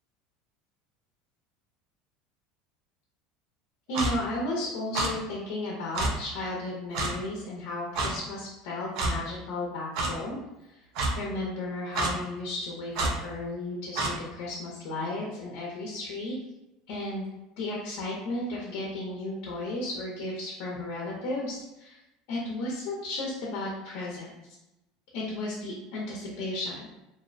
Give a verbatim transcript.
You know, I was also thinking about childhood memories and how Christmas felt magical back home. Remember how we used to wake up early to see the Christmas lights in every street and the excitement of getting new toys or gifts from relatives? It wasn't just about presents, it was the anticipation.